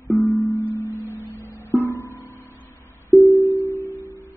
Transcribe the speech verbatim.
(no speech)